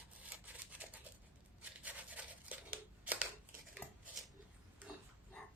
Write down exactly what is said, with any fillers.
(no speech)